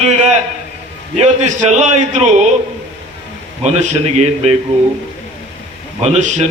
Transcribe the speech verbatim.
ಇದೆ. ಇವತ್ತಿಷ್ಟೆಲ್ಲ ಇದ್ರು ಮನುಷ್ಯನಿಗೆ ಏನ್ ಬೇಕು? ಮನುಷ್ಯ